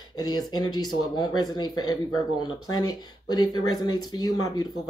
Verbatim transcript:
It is energy, so it won't resonate for every Virgo on the planet. But if it resonates for you, my beautiful